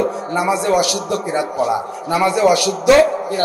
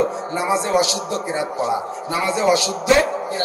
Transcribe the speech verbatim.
নামাজে অশুদ্ধ কিরাত পড়া, নামাজে অশুদ্ধ